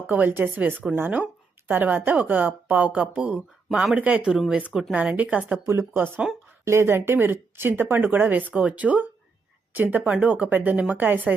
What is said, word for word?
ఒక్క వలిచేసి వేసుకున్నాను. తర్వాత ఒక పావు కప్పు మామిడికాయ తురుము వేసుకుంటున్నానండి, కాస్త పులుపు కోసం. లేదంటే మీరు చింతపండు కూడా వేసుకోవచ్చు. చింతపండు ఒక పెద్ద నిమ్మకాయ సైజు